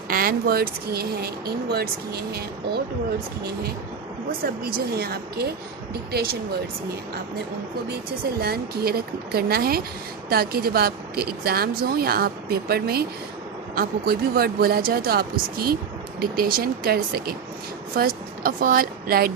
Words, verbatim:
And words किए हैं, इन words किए हैं, ऑट वर्ड्स किए हैं, वो सब भी जो हैं आपके डिक्टेशन वर्ड्स ही हैं। आपने उनको भी अच्छे से लर्न किए रख करना है ताकि जब आपके एग्ज़ाम्स हों या आप पेपर में आपको कोई भी वर्ड बोला जाए तो आप उसकी डिक्टेशन कर सकें। First of all right